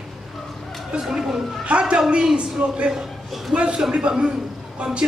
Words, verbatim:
Hata ulinzi unaopewa wewe usimlipa Mungu kwa